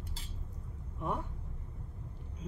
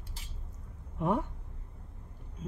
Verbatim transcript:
Hả?